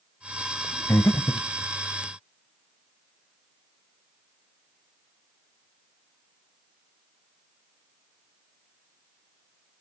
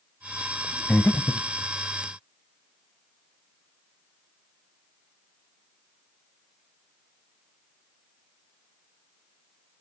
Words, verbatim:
(no speech)